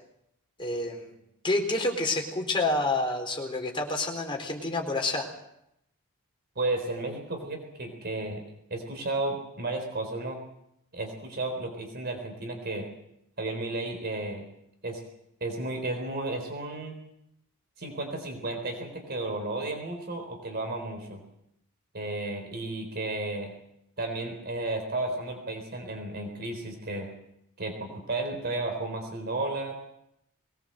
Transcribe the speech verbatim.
Eh, ¿qué, qué es lo que se escucha sobre lo que está pasando en Argentina por allá? Pues en México, fíjate que, que he escuchado varias cosas, ¿no? He escuchado lo que dicen de Argentina, que Javier Milei eh, es, es muy, es muy, es un cincuenta-cincuenta. Hay gente que o lo odia mucho o que lo ama mucho. Eh, y que también eh, está bajando el país en, en, en crisis, que, que por culpa de él todavía bajó más el dólar.